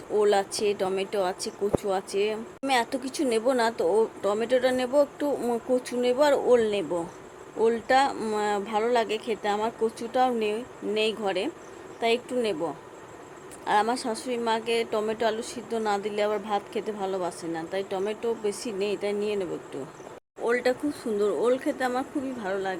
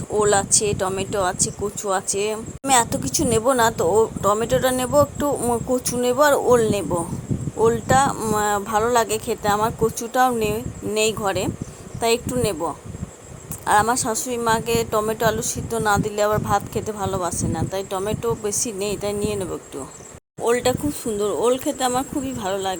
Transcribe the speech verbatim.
ওল আছে, টমেটো আছে, কচু আছে। আমি এত কিছু নেব না, তো টমেটোটা নেব, একটু কচু নেব আর ওল নেব। ওলটা ভালো লাগে খেতে আমার, কচুটাও নেই নেই ঘরে, তাই একটু নেব। আর আমার শাশুড়ি মাকে টমেটো আলু সিদ্ধ না দিলে আবার ভাত খেতে ভালোবাসে না, তাই টমেটো বেশি নেই, তাই নিয়ে নেব একটু। ওলটা খুব সুন্দর, ওল খেতে আমার খুবই ভালো লাগে।